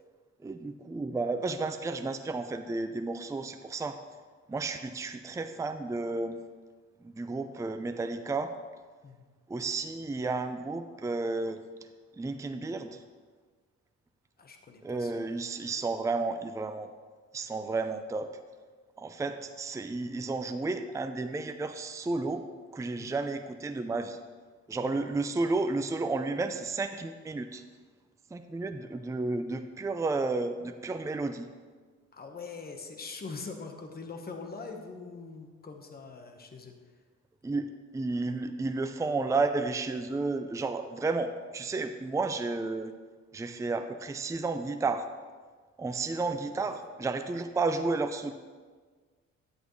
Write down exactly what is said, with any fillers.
Et du coup, bah, bah, je m'inspire, je m'inspire en fait des, des morceaux, c'est pour ça. Moi, je suis, je suis très fan de, du groupe euh, Metallica. Aussi, il y a un groupe, euh, Linkin Beard. Ah, je connais pas ça. Euh, ils, ils sont vraiment, ils vraiment, ils sont vraiment top. En fait, c'est, ils ils ont joué un des meilleurs solos que j'ai jamais écouté de ma vie. Genre le, le solo, le solo en lui-même, c'est cinq minutes. Cinq minutes de, de, de pure, euh, de pure mélodie. Ah ouais, c'est chaud ça par contre. Ils l'ont fait en live ou comme ça euh, chez eux? Ils, ils- ils le font en live et chez eux. Genre vraiment, tu sais, moi j'ai j'ai fait à peu près six ans de guitare. En six ans de guitare, j'arrive toujours pas à jouer leur solo.